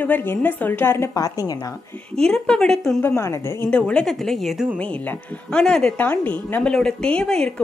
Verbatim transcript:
இவர் என்ன சொல்றாருன்னு பாத்தீங்கன்னா, இருப்பை விட துன்பமானது இந்த உலகத்துல எதுவுமே இல்லை. ஆனா அதை தாண்டி நம்மளோட தேவை இருக்க